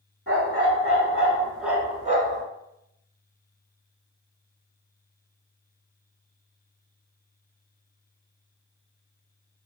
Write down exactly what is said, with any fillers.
(no speech)